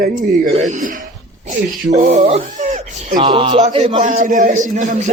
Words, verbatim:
Ay, issue. Ah, eh, mga generation na naman siya.